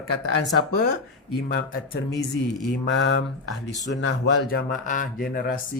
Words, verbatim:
Perkataan siapa? Imam At-Tirmizi, Imam Ahli Sunnah wal Jamaah generasi